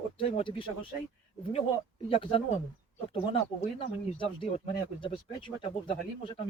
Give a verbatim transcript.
отримувати більше грошей, в нього як за норму. Тобто вона повинна мені завжди от мене якось забезпечувати, або взагалі може там